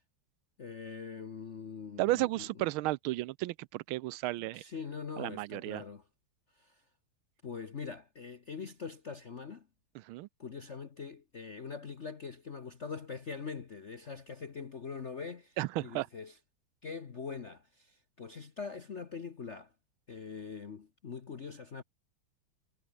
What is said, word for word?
Eh, Tal vez a gusto personal tuyo, no tiene que por qué gustarle sí, no, a la no, está mayoría. claro. Pues mira, eh, he visto esta semana, Ujú. curiosamente, eh, una película que es que me ha gustado especialmente, de esas que hace tiempo que uno no ve y dices, qué buena. Pues esta es una película eh, muy curiosa, es una